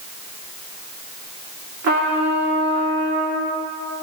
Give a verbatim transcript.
(no speech)